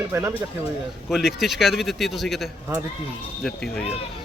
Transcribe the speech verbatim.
ਪਹਿਲਾਂ ਵੀ ਇਕੱਠੇ ਹੋਏ ਆ। ਕੋਈ ਲਿਖਤੀ ਸ਼ਿਕਾਇਤ ਵੀ ਦਿੱਤੀ ਤੁਸੀਂ ਕਿਤੇ? ਹਾਂ ਦਿੱਤੀ ਦਿੱਤੀ ਹੋਈ ਆ।